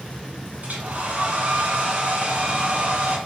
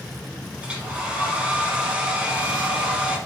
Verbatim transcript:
(no speech)